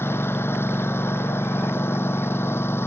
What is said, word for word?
(no speech)